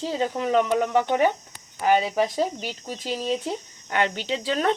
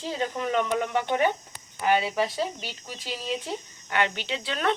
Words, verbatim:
এরকম লম্বা লম্বা করে। আর এপাশে বিট কুচিয়ে নিয়েছি, আর বিটের জন্য